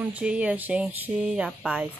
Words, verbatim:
Bom dia, gente, a paz